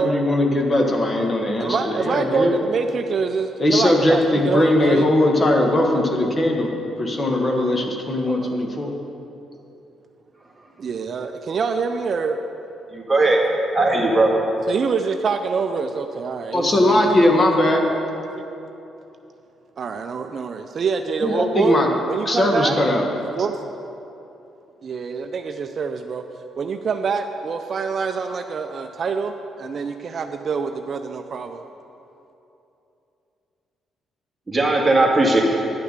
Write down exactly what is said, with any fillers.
You want to get back to my end on the answer. Am I, am I going to the Matrix or is this? They subjectly like, bring their whole entire wealth into the kingdom, pursuant to Revelations twenty-one, twenty-four. Yeah, uh, can y'all hear me or? You go ahead. I hear you, brother. So you was just talking over us. Okay, all right. Oh, Salakia, my bad. All right, no, no worries. So yeah, Jada, yeah, we'll, I think my when you service back, cut out. We'll, yeah, I think it's your service, bro. When you come back, we'll finalize on like a, a title, and then you can have the bill with the brother, no problem. Jonathan, I appreciate it.